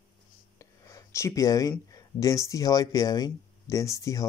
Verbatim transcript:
چی پێیاوین؟ density هەوای پێیاوین. density